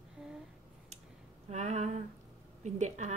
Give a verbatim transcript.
Ah, hindi ah.